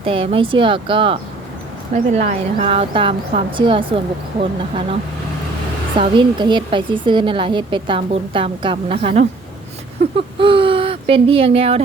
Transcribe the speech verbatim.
แต่ไม่เชื่อก็ไม่เป็นไรนะคะเอาตามความเชื่อส่วนบุคคลนะคะเนาะสาววินก็เฮ็ดไปซื่อๆนั่นแหละเฮ็ดไปตามบุญตามกรรมนะคะเนาะเป็นเพียงแนว